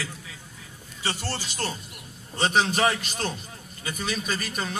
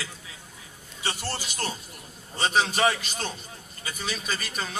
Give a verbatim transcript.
Të thuhet kështu dhe të nxaj kështu në fillim të vitit